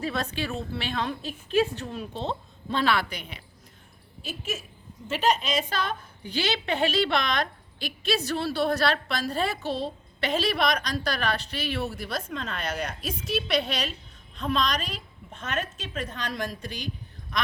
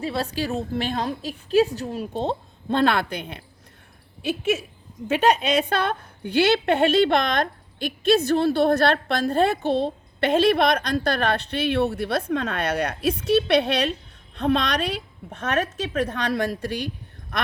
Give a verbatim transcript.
दिवस के रूप में हम इक्कीस जून को मनाते हैं। इक्कीस बेटा ऐसा ये पहली बार इक्कीस जून दो हज़ार पंद्रह को पहली बार अंतर्राष्ट्रीय योग दिवस मनाया गया। इसकी पहल हमारे भारत के प्रधानमंत्री